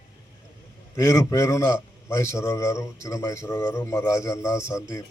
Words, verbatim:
పేరు పేరున మహేశ్వరరావు గారు, చిన్న మహేశ్వరరావు గారు, మా రాజన్న, సందీప్,